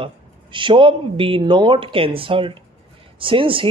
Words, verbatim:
shop be not cancelled since he